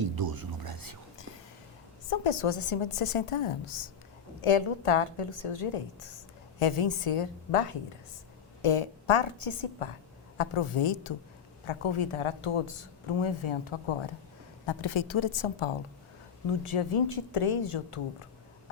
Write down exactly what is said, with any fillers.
idoso no Brasil? São pessoas acima de sessenta anos. É lutar pelos seus direitos, é vencer barreiras, é participar. Aproveito para convidar a todos para um evento agora, na Prefeitura de São Paulo, no dia vinte e três de outubro,